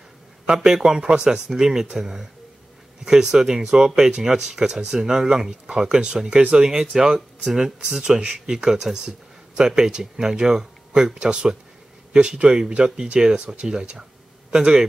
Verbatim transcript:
那 background process limit 呢，你可以设定说背景要几个程式，那让你跑得更顺。你可以设定，哎，只要只能只准许一个程式在背景，那你就会比较顺。尤其对于比较低阶的手机来讲，但这个也